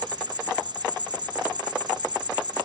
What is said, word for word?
(no speech)